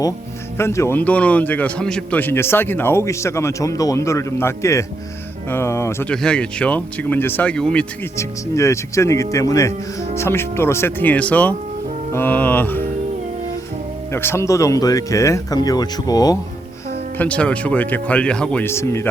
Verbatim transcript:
현재 온도는 제가 삼십 도씩 이제 싹이 나오기 시작하면 좀 더 온도를 좀 낮게 어, 조절해야겠죠. 지금은 이제 싹이 우미 트기 직, 이제 직전이기 때문에 삼십 도로 세팅해서 어, 약 삼 도 정도 이렇게 간격을 주고 편차를 주고 이렇게 관리하고 있습니다.